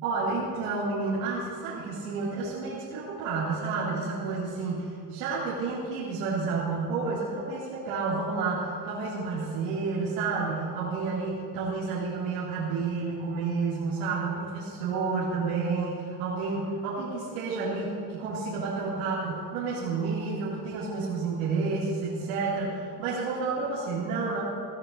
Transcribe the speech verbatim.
Olha, então, menina, ai, você sabe que assim, eu, eu sou meio despreocupada, sabe? Dessa coisa assim, já que eu tenho que visualizar alguma coisa, talvez legal, vamos lá, talvez um parceiro, sabe? Alguém ali, talvez ali no meio acadêmico mesmo, sabe? Um professor também, alguém, alguém que esteja ali, que consiga bater um papo no mesmo nível, que tenha os mesmos interesses, etcétera. Mas eu vou falar pra você, não, não.